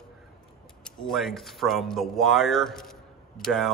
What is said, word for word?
length from the wire down